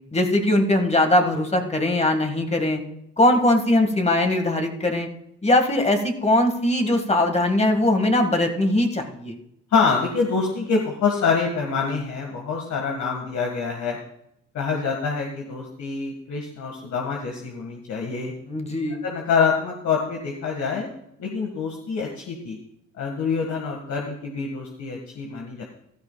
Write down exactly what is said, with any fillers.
जैसे कि उन पे हम ज़्यादा भरोसा करें या नहीं करें? कौन-कौन सी हम सीमाएँ निर्धारित करें? या फिर ऐसी कौन-सी जो सावधानियाँ हैं वो हमें ना बरतनी ही चाहिए? हाँ, देखिए दोस्ती के बहुत सारे पैमाने हैं, बहुत सारा नाम दिया गया है। कहा जाता है कि दोस्ती कृष्ण और सुदामा जैसी होनी चाहिए। जी। अगर नकारात्मक तौर पे देखा जाए, लेकिन दोस्ती अच्छी थी। अ, दुर्योधन और कर्ण की भी दोस्ती अच्छी मानी जाती